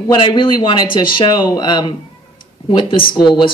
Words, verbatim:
What I really wanted to show um, with the school was